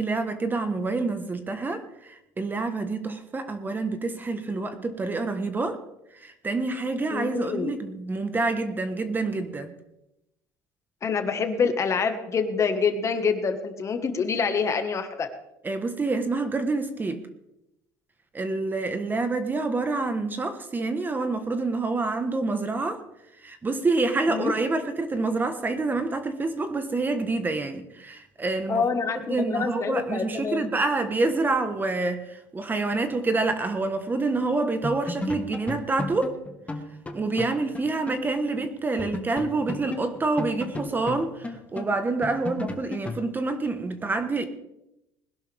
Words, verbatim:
لعبة كده على الموبايل نزلتها. اللعبة دي تحفة. أولا بتسحل في الوقت بطريقة رهيبة. تاني حاجة عايزة أقولك مم. ممتعة جدا جدا جدا. انا بحب الالعاب جدا جدا جدا، فانت ممكن تقولي لي عليها انهي واحده؟ آه، بصي هي اسمها جاردن سكيب. اللعبة دي عبارة عن شخص، يعني هو المفروض ان هو عنده مزرعة. بصي هي حاجة مم. قريبة لفكرة المزرعة السعيدة زمان بتاعت الفيسبوك، بس هي جديدة يعني. اه انا عارفه المفروض ان المزرعه السعيده هو مش بتاعت مش فكرة زمان. بقى بيزرع و... وحيوانات وكده. لا، هو المفروض ان هو بيطور شكل الجنينة بتاعته، وبيعمل فيها مكان لبيت للكلب وبيت للقطة، وبيجيب حصان. وبعدين بقى هو المفروض يعني المفروض طول ما انت بتعدي